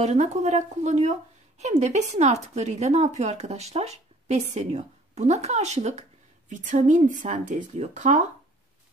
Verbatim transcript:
barınak olarak kullanıyor hem de besin artıklarıyla ne yapıyor arkadaşlar? Besleniyor. Buna karşılık vitamin sentezliyor. K